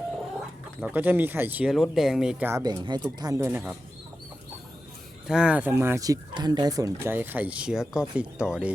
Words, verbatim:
เราก็จะมีไข่เชื้อรสแดงอเมริกาแบ่งให้ทุกท่านด้วยนะครับถ้าสมาชิกท่านใดสนใจไข่เชื้อก็ติดต่อเด